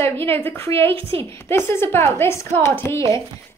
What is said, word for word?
So, you know, the creating. This is about this card here.